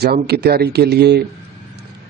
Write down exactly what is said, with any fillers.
exam की तैयारी के लिए